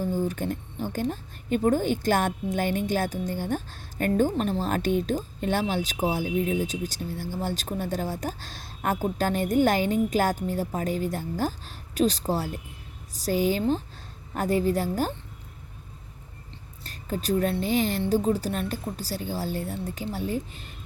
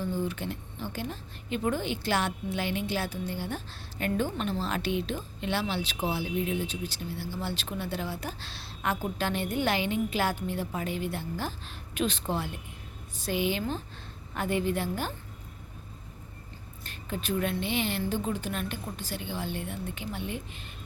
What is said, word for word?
ఊరికనే ఓకేనా. ఇప్పుడు ఈ క్లాత్ లైనింగ్ క్లాత్ ఉంది కదా, రెండు మనము అటు ఇటు ఇలా మలుచుకోవాలి, వీడియోలో చూపించిన విధంగా. మలుచుకున్న తర్వాత ఆ కుట్ట అనేది లైనింగ్ క్లాత్ మీద పడే విధంగా చూసుకోవాలి. సేమ్ అదేవిధంగా ఇక్కడ చూడండి, ఎందుకు కుడుతున్నా అంటే కుట్టు సరిగా వాళ్ళలేదు, అందుకే మళ్ళీ